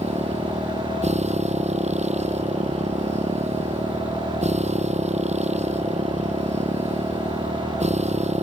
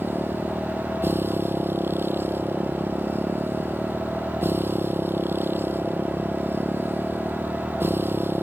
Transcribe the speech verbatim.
(no speech)